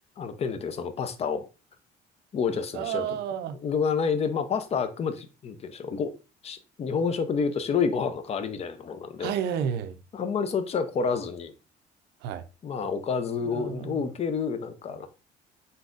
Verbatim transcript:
あの、ペンネというそのパスタをゴージャスにしちゃうと、のがないで、まあ、パスタはあくまで、なんて言うんでしょう、ご日本食でいうと白いご飯の代わりみたいなもんなんで、はいはいはい、あんまりそっちは凝らずに、はい、まあ、おかずを、を受ける、なんか、